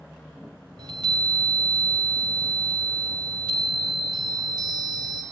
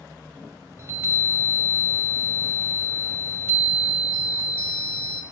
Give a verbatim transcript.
(no speech)